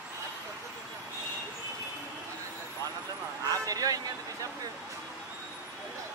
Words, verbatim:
ആ ശരിയോ ഇങ്ങനെ